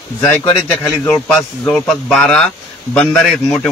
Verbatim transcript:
जायकवाडीच्या खाली जवळपास जवळपास बारा बंधारे आहेत मोठे